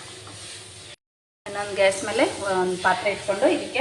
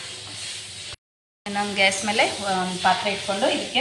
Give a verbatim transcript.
ಇನ್ನೊಂದು ಗ್ಯಾಸ್ ಮೇಲೆ ಒಂದು ಪಾತ್ರೆ ಇಟ್ಕೊಂಡು ಇದಕ್ಕೆ